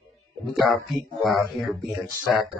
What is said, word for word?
We got people out here being sacrificed.